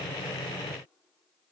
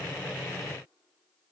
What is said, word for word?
(no speech)